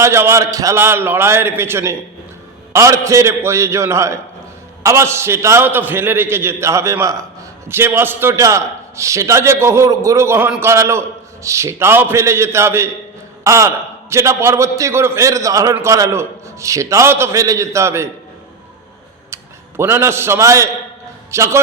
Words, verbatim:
যাওয়ার খেলা লড়াইয়ের পেছনে অর্থের প্রয়োজন হয়, আবার সেটাও তো ফেলে রেখে যেতে হবে মা। যে বস্ত্রটা সেটা যে গহুর গুরু গ্রহণ করালো সেটাও ফেলে যেতে হবে, আর যেটা পরবর্তী গুরু ফের ধারণ করালো সেটাও তো ফেলে যেতে হবে। পুরনো সময়ে যখন